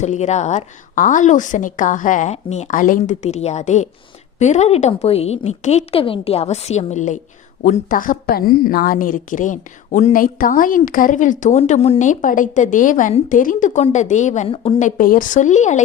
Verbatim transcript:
சொல்கிறார், ஆலோசனைக்காக நீ அலைந்து திரியாதே. பிறரிடம் போய் நீ கேட்க வேண்டிய அவசியமில்லை. உன் தகப்பன் நான் இருக்கிறேன். உன்னை தாயின் கருவில் தோன்றும் முன்னே படைத்த தேவன், தெரிந்து கொண்ட தேவன், உன்னை பெயர் சொல்லி அழை